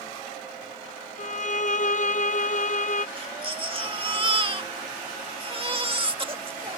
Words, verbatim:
(no speech)